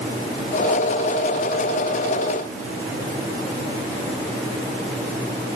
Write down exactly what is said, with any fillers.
(no speech)